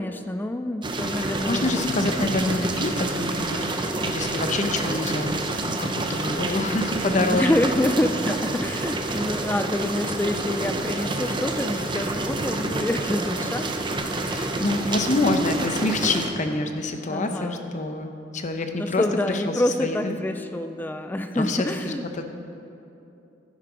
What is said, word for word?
Конечно, ну... Можно рассказать, наверное, какие-то? Вообще ничего не делать. По дороге. А, ты думаешь, что если я принесу что-то, я заработала, так? Ну, возможно, это смягчит, конечно, ситуацию, ага. что человек не ну, просто что, да, пришел не просто так пришел, да. А все-таки что-то